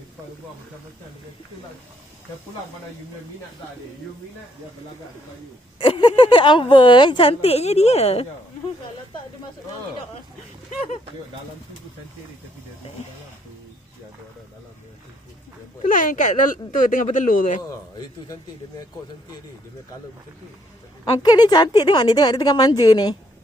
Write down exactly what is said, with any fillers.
Kalau buang macam-macam dengan itulah. Saya pulang mana Yuna minat tak dia. You minat, dia berlagak depan you. Amboi, cantiknya dia. Kalau tak dia masuk dalam tidak. Tengok dalam tu pun cantik dia. Tapi dia tengok dalam tu. Dia ada orang dalam dia. Itulah yang kat tu tengah bertelur tu eh. Oh, itu cantik. Dia punya ekor cantik dia. Dia punya colour pun cantik. Uncle ni cantik tengok ni. Tengok dia tengah manja ni.